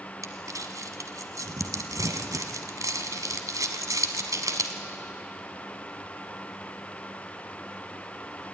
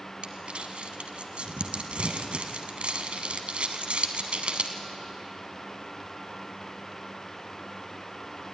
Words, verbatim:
(no speech)